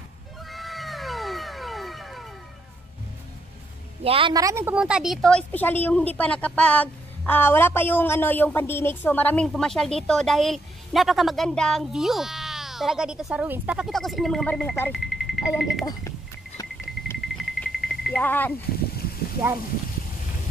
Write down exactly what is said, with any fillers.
Yan, maraming pumunta dito, especially yung hindi pa nakapag, uh, wala pa yung, ano, yung pandemic. So maraming pumasyal dito dahil napakamagandang view talaga dito sa ruins. Tapakita ko sa inyo mga maraming pare. Ayan dito. Yan. Yan.